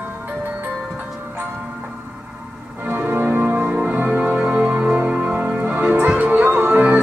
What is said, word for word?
(no speech)